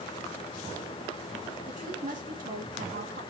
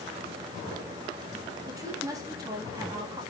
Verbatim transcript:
The truth must be told at all costs.